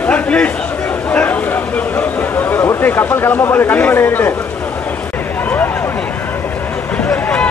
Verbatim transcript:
கப்பல் கிளம்ப போது கண்ணு மேலே ஏறிட்டு